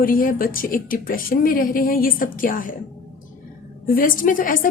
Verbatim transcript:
हो रही है, बच्चे एक डिप्रेशन में रह रहे हैं, ये सब क्या है? वेस्ट में तो ऐसा